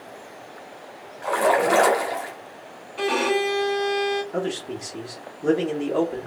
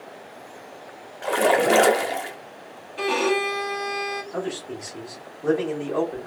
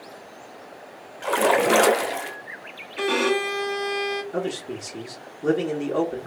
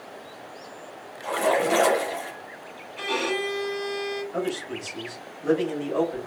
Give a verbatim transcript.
Other species living in the open